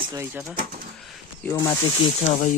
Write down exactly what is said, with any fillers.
रहेछ र योमा चाहिँ के छ अब